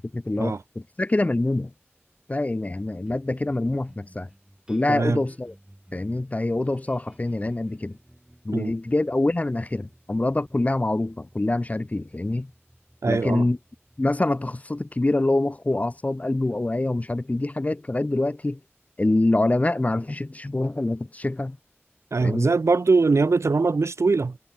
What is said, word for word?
فكره اللي هو اه. بتحسها كده ملمومه، فاهم يعني الماده كده ملمومه في نفسها، كلها اوضه تمام. وصاله. فاهمني انت، هي اوضه وصاله حرفيا العين قد كده، مم. جايب اولها من اخرها، امراضها كلها معروفه، كلها مش عارف ايه، فاهمني. ايوه اه. لكن مثلا التخصصات الكبيره اللي هو مخ واعصاب قلب واوعيه ومش عارف ايه، دي حاجات لغايه دلوقتي العلماء ما عرفوش يكتشفوها ولا تكتشفها. ايوه، فاهمني. زائد برضو نيابه الرمد مش طويله.